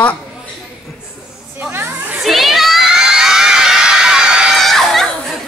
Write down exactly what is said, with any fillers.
あ